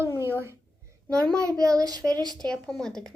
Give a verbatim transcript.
olmuyor. Normal bir alışveriş de yapamadık.